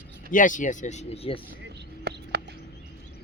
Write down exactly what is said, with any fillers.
Yes, yes, yes, yes, yes.